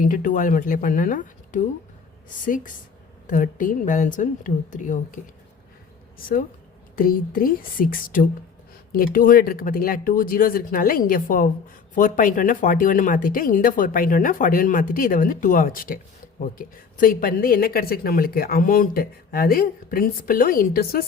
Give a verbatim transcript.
into two आल multiply பண்ணனா two six thirteen balance one two three okay so three three six two இங்க two hundred இருக்கு பாத்தீங்களா two zeros இருக்கனால இங்க four point one forty-one மாத்திட்டு இந்த four point one forty-one மாத்திட்டு இத வந்து two ஆ வச்சிட்டேன் ஓகே சோ இப்போ வந்து என்ன கிடைச்சிருக்கு நமக்கு அமௌண்ட் அதாவது பிரின்சிபலும் இன்ட்ரஸ்டும்